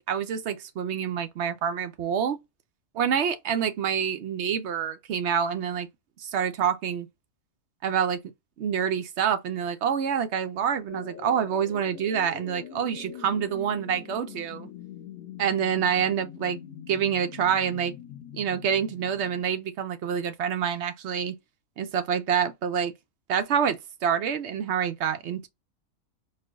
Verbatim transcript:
I was just like swimming in like my apartment pool one night, and like my neighbor came out and then like started talking about like nerdy stuff, and they're like, oh yeah, like I LARP, and I was like, oh, I've always wanted to do that, and they're like, oh, you should come to the one that I go to. And then I end up like giving it a try and like, you know, getting to know them, and they've become like a really good friend of mine actually and stuff like that. But like that's how it started and how I got into